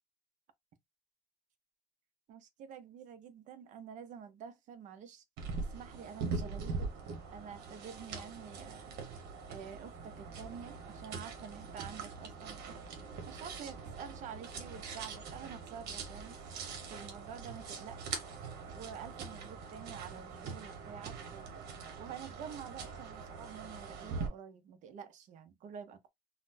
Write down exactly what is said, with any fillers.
مشكلة كبيرة جدًا، أنا لازم أتدخّل معلش اسمح لي أنا مش غريبة، أنا اعتبرني يعني آآ أختك التانية عشان عارفة إن أنت عندك أصلًا أخت، مش عارفة هي بتسألش عليكِ ليه وتساعدك، أنا هاتصرّف يعني في الموضوع ده ما تقلقش، وألف مبروك تاني على الشغل بتاعك و وهنتجمّع بقى إحنا وأصحابنا ونلاقينا قريب ما تقلقش يعني كلّه هيبقى